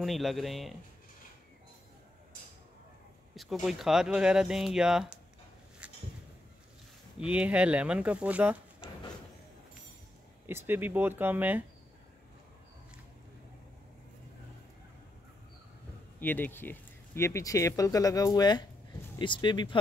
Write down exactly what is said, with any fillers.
नहीं लग रहे हैं। इसको कोई खाद वगैरह दें। या ये है लेमन का पौधा, इस पे भी बहुत कम है। ये देखिए, ये पीछे एप्पल का लगा हुआ है, इस पे भी